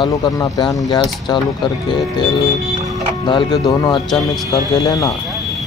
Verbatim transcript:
चालू करना, pan gas चालू करके तेल डाल के दोनों अच्छा मिक्स करके लेना।